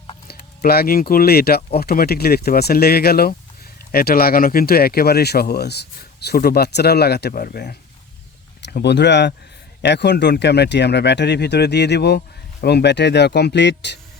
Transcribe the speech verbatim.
Plugging করলে এটা automatically দেখতে পাচ্ছেন লেগে গেল। এটা লাগানো কিন্তু একেবারেই সহজ, ছোট বাচ্চারাও লাগাতে পারবে। বন্ধুরা, এখন ড্রোন ক্যামেরাটি আমরা ব্যাটারির ভিতরে দিয়ে দিব এবং ব্যাটারি দেওয়া কমপ্লিট।